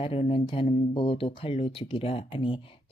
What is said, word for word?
따르는 자는 모두 칼로 죽이라 하니